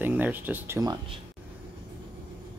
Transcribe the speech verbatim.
There's just too much.